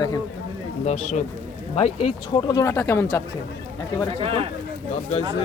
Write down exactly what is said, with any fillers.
দেখেন দর্শক ভাই, এই ছোট জোড়াটা কেমন চাচ্ছে? একেবারে ছোট